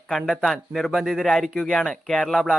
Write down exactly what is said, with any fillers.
കണ്ടെത്താൻ നിർബന്ധിതരായിരിക്കുകയാണ് കേരള ബ്ലാസ്റ്റേഴ്സ്.